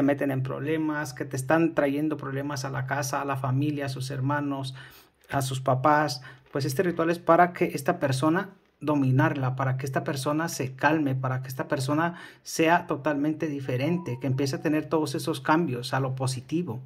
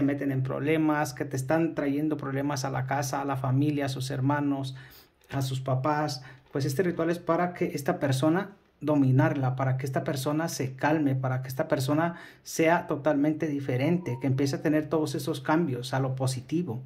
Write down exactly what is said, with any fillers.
meten en problemas, que te están trayendo problemas a la casa, a la familia, a sus hermanos, a sus papás. Pues este ritual es para que esta persona dominarla, para que esta persona se calme, para que esta persona sea totalmente diferente, que empiece a tener todos esos cambios a lo positivo.